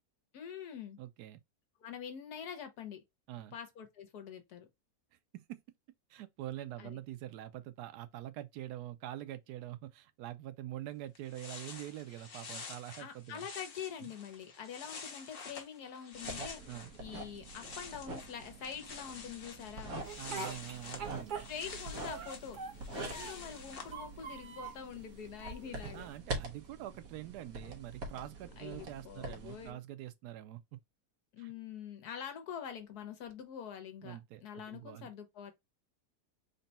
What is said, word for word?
హ్మ్. ఓకే. మనం ఎన్నైనా చెప్పండి. ఆ! పాస్‌పోర్ట్ సైజ్ ఫోటో తీత్తారు. పోన్లేండి అది. అదన్నా తీశారు. లేపోతే త ఆ తల కట్ చేయడం, కాళ్ళు కట్ చేయడం, లేకపోతే మొండెం కట్ చేయడం ఇలా ఏం చేయలేదు కదా! పాపం చాలా ఆ! కొద్దిగా. అలా కట్ చేయరండి మళ్ళీ. అదెలా ఉంటుందంటే ఫ్రేమింగ్ ఎలా ఉంటుందంటే ఆ! ఈ అప్ అండ్ డౌన్ స్లై సైడ్స్‌లా ఉంటుంది చూసారా? ఆ! ఆ! ఆ! అర్థమైంది. స్ట్రెయిట్‌గా ఉండదు ఆ ఫోటో. అదేందో మరి వంపులు వంపులు తిరిగిపోతా ఉండిద్ది ఆ! నాయినిలాగా. అంటే అది కూడా ఒక ట్రెండ్ అండి. మరి క్రాస్ కట్ అయ్య చేస్తున్నారేమో, బాబోయ్! క్రాస్‌గా తీస్తున్నారేమో. హ్మ్. అలా అనుకోవాలింక మనం సర్దుకుపోవాలింక. అంతే అలా అనుకోని సర్దుకుపోవాలి. సర్దుకుపోవాలి.